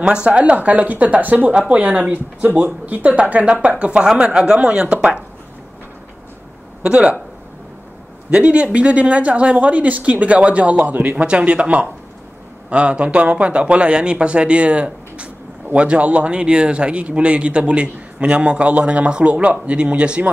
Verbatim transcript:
Masalah kalau kita tak sebut apa yang Nabi sebut, kita takkan dapat kefahaman agama yang tepat. Betul tak? Jadi dia, bila dia mengajar Sahih Bukhari, dia skip dekat wajah Allah tu, dia, macam dia tak mau. Ha, tuan-tuan apa, tak apalah, yang ni pasal dia wajah Allah ni, dia sehari boleh kita boleh menyamakan Allah dengan makhluk pula. Jadi Mujassimah